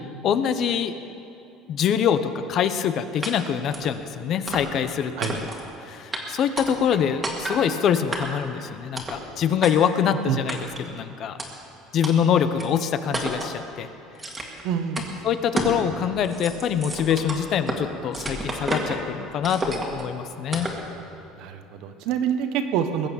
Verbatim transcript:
同じ重量とか回数ができなくなっちゃうんですよね、再開するっていうのは。そういったところですごいストレスもたまるんですよね。なんか自分が弱くなったじゃないですけど、なんか自分の能力が落ちた感じがしちゃって、うん、そういったところを考えるとやっぱりモチベーション自体もちょっと最近下がっちゃってるのかなと思いますね。なるほど。ちなみにね、結構その